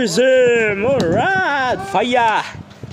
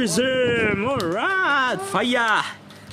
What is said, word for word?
Alright, fire!